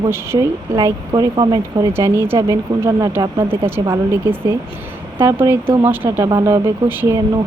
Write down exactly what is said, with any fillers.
অবশ্যই লাইক করে কমেন্ট করে জানিয়ে যাবেন কোন রান্নাটা আপনাদের কাছে ভালো লেগেছে। তারপরে তো মশলাটা ভালোভাবে কষিয়ে